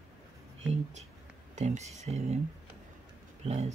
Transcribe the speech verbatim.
eight times seven plus